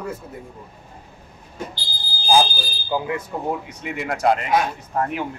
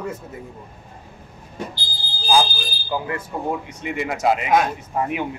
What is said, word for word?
कांग्रेस को देंगे वोट। आप कांग्रेस को वोट इसलिए देना चाह रहे हैं कि वो स्थानीय